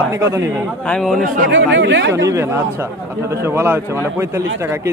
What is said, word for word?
আপনি কত নেবেন? আমি উনিশশো নিবেন। আচ্ছা, আপনাদের সে বলা হচ্ছে মানে পঁয়তাল্লিশ টাকা কেজি।